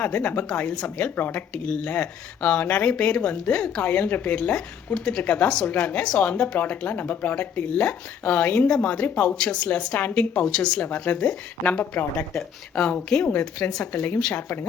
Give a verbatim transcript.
அது நம்ம காயல் சமையல் ப்ராடக்ட் இல்லை. நிறைய பேர் வந்து காயல்ன்ற பேரில் கொடுத்துட்ருக்கதா சொல்கிறாங்க. ஸோ அந்த ப்ராடக்ட்லாம் நம்ம ப்ராடக்ட் இல்லை. இந்த மாதிரி பவுச்சஸில் ஸ்டாண்டிங் பவுச்சஸில் வர்றது நம்ம ப்ராடக்ட். ஓகே, உங்கள் ஃப்ரெண்ட்ஸ் சர்க்கிள்லையும் ஷேர் பண்ணுங்கள்.